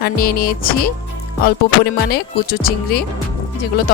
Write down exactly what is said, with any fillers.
আর নিয়ে নিয়েছি অল্প পরিমাণে কুচু চিংড়ি, যেগুলো